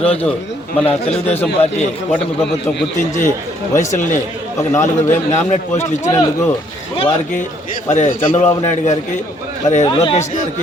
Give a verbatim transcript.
ఈరోజు మన తెలుగుదేశం పార్టీ కూటమి ప్రభుత్వం గుర్తించి వయసుల్ని ఒక నాలుగు నామినేట్ పోస్టులు ఇచ్చినందుకు వారికి మరి చంద్రబాబు నాయుడు గారికి మరి లోకేష్ గారికి